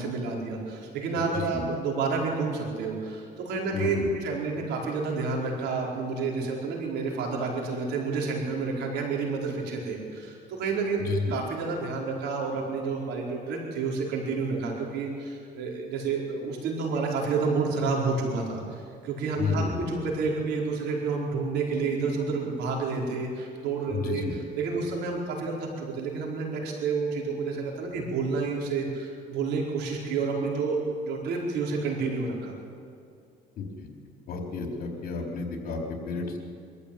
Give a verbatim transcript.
से मिला दिया। लेकिन अगर आप दोबारा भी घूम सकते हो, तो कहीं न कहीं फैमिली ने काफ़ी ज़्यादा ध्यान रखा। मुझे जैसे होता है ना कि मेरे फादर आगे चल रहे थे, मुझे सेंटर में रखा गया, मेरी मदर पीछे थे। तो कहीं न कहीं जी, उन्होंने जी। काफ़ी ज़्यादा ध्यान रखा और अपनी जो हमारी जो ट्रिप थी उसे कंटिन्यू रखा, क्योंकि अ, जैसे उस दिन तो हमारा काफ़ी ज़्यादा मूड ख़राब हो चुका था। क्योंकि हम थक भी चुके थे, कभी एक-दूसरे को हम ढूँढने के लिए इधर से उधर भाग रहे थे, दौड़ रहे जी, थे। जी। लेकिन उस समय हम काफ़ी ज़्यादा थक चुके थे, लेकिन हमने नेक्स्ट डे उन चीज़ों को जैसे कहते हैं ना कि भूलना ही उसे भूलने की कोशिश की और अपनी जो जो ट्रिप थी उसे कंटिन्यू रखा। जी, जी। बहुत ही अच्छा किया आपने, देखा आपके पेरेंट्स